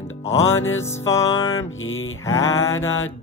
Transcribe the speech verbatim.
And on his farm he had a